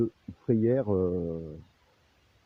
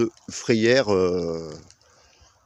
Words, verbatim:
Frayère, euh,